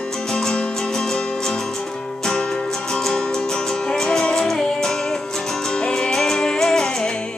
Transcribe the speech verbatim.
(no speech)